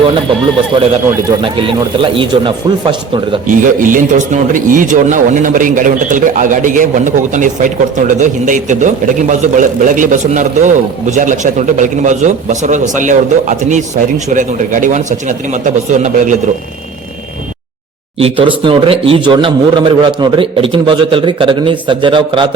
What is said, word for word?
ಬಬ್ಲು ಬಸ್ವಾಡ ಇದಾರೆ ನೋಡ್ರಿ ಜೋಡ್ನಾಕ್ ಇಲ್ಲಿ ನೋಡ್ತಿಲ್ಲ ಈ ಜೋಡ್ನ ಫುಲ್ ಫಾಸ್ಟ್ ನೋಡ್ರಿ ಈಗ ಇಲ್ಲೇನ್ ತೋರಿಸ್ತು ನೋಡ್ರಿ ಈ ಜೋಡ್ನ ಒಂದ್ ನಂಬರ್ ಹಿಂಗ್ ಗಾಡಿ ಹೊಂಟಲ್ರಿ ಆ ಗಾಡಿಗೆ ಒಂದಕ್ಕೆ ಹೋಗ್ತಾನೆ ಫೈಟ್ ಕೊಡ್ತ ನೋಡ್ರಿ ಹಿಂದೆ ಇತ್ತಿದ್ದು ಎಡಕಿನ ಬಾಜು ಬೆಳಗ್ಲಿ ಬಸವಣ್ಣರದು ಬುಜಾರ್ ಲಕ್ಷ ಆಯ್ತು ನೋಡ್ರಿ ಬೆಳಕಿನ ಬಾಜು ಬಸವರಾಜ್ ಹೊಸಲ್ಲೆ ಅವ್ರದ್ದು ಅತನಿ ಫೈರಿಂಗ್ ಶುರು ಆಯ್ತು ನೋಡ್ರಿ ಗಾಡಿ ಒನ್ ಸಚಿನ್ ಅತನಿ ಮತ್ತೆ ಬಸವಣ್ಣ ಬೆಳಗ್ಲಿದ್ರು ಈಗ ತೋರಿಸ್ತೀವಿ ನೋಡ್ರಿ ಈ ಜೋಡ್ನ ಮೂರ್ ನಂಬರ್ ಗಳು ನೋಡ್ರಿ ಎಡಕಿನ ಬಾಜು ಐತಲ್ರಿ ಕರಗಣಿ ಸಜ್ಜರಾವ್ ಕ್ರಾತ್